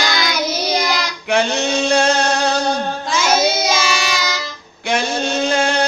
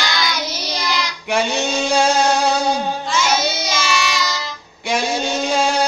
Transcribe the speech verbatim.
كلا كلا كلا